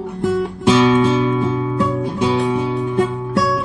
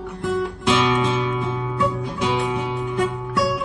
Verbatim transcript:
(no speech)